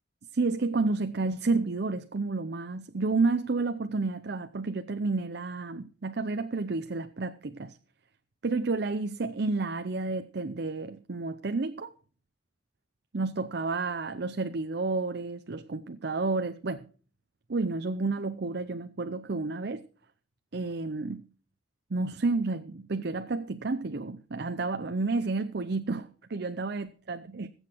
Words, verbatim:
Sí, es que cuando se cae el servidor es como lo más. Yo una vez tuve la oportunidad de trabajar porque yo terminé la, la carrera, pero yo hice las prácticas. Pero yo la hice en la área de, te- de como técnico. Nos tocaba los servidores, los computadores. Bueno, uy, no, eso fue una locura. Yo me acuerdo que una vez, em, no sé, o sea, pues yo era practicante, yo andaba, a mí me decían el pollito, porque yo andaba detrás de